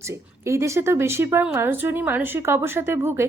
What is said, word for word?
এই দেশে তো বেশিরভাগ মানুষজনই মানসিক অবসাদে ভুগে,